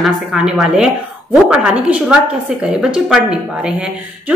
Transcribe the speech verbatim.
सिखाने वाले हैं वो पढ़ाने की शुरुआत कैसे करें, बच्चे पढ़ नहीं पा रहे हैं। जो